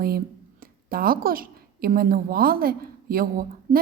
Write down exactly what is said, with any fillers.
Також іменували його